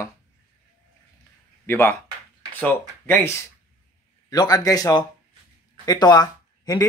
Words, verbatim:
Diba? So, guys, look at guys, oh. Ito ah, hindi